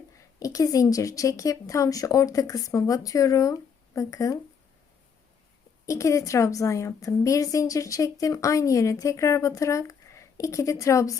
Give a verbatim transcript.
iki zincir çekip tam şu orta kısmı batıyorum. Bakın. ikili trabzan yaptım. Bir zincir çektim. Aynı yere tekrar batarak ikili trabzan